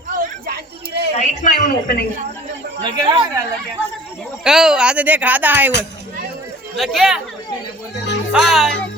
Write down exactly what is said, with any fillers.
Write my own opening. Oh, आधा देख आधा है वो. लगे. Hi.